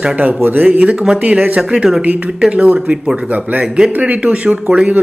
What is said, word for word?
Start ஆக போகுது. இதுக்கு மத்தியில சக்ரி டொலட்டி ட்விட்டர்ல ஒரு tweet போட்டிருக்காப்ல, get ready to shoot Kolaiyuthir